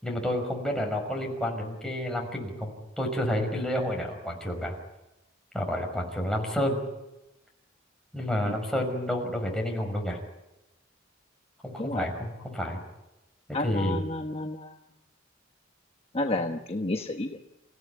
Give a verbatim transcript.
Nhưng mà tôi không biết là nó có liên quan đến cái Lam Kinh thì không, tôi chưa thấy cái lễ hội nào ở quảng trường cả. Nó gọi là quảng trường Lam Sơn, nhưng mà Lam Sơn đâu đâu phải tên anh hùng đâu nhỉ? Không, không Đúng phải, rồi. không không phải. Thế Nó thì nó nó nó nó nó là kiểu nghĩa sĩ.